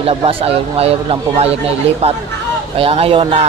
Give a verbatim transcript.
Labas ayaw, ayaw lang pumayag na ilipat. Kaya ngayon na